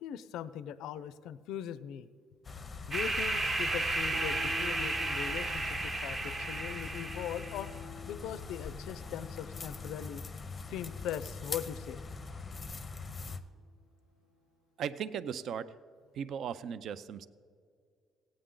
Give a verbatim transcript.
Here's something that always confuses me. Do you think people choose their deteriorating relationship because they genuinely evolve or because they adjust themselves temporarily to impress? What do you say? I think at the start, people often adjust themselves